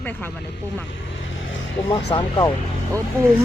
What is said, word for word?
ไม่ค่ะวันนี้ปูหมักปูหมักสามเก้าโอ้ปู